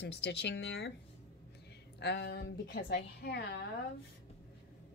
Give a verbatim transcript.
some stitching there um, because I have